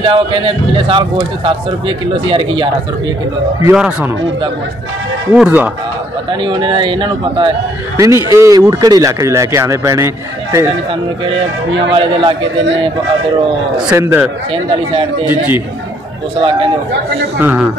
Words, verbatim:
जाओ कहने पिछले साल गोश्त सात सौ रुपये किलो सी यार की ग्यारह सौ रुपये किलो ग्यारह सौ ऊँट का गोश्त ऊँट का पता नहीं होने इन्हों पता है नहीं नहीं ये ऊँट किहड़े इलाके च लैके आते पैने ते सानू किहड़े बीआं वाले दे इलाके दे ने उधर सिंध सिंध वाली साइड ते जी जी उस इलाके दे। हाँ हाँ